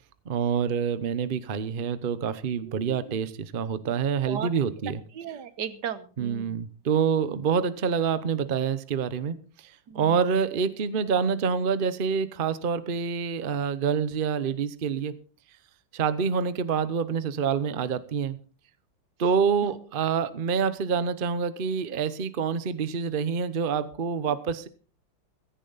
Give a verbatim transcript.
और मैंने भी खाई है, तो काफ़ी बढ़िया टेस्ट इसका होता है, हेल्दी बहुत भी अच्छी होती है। लगती है, एकदम। हुँ। हुँ, तो बहुत अच्छा लगा आपने बताया इसके बारे में। हुँ, और एक चीज़ मैं जानना चाहूँगा जैसे ख़ास तौर पे अ, गर्ल्स या लेडीज़ के लिए, शादी होने के बाद वो अपने ससुराल में आ जाती हैं। तो हुँ। अ, मैं आपसे जानना चाहूँगा कि ऐसी कौन-सी डिशेज़ रही हैं जो आपको वापस